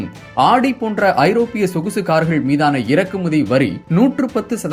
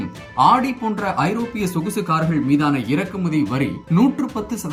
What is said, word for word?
ஆடி போன்ற ஐரோப்பிய சொகுசு கார்கள் மீதான இறக்குமதி வரி நூற்று பத்து